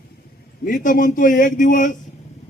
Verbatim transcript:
मी तर म्हणतो एक दिवस